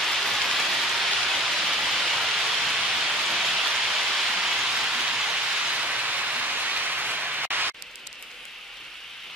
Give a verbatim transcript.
(no speech)